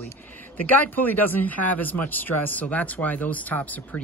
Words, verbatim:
The guide pulley doesn't have as much stress, so that's why those tops are pretty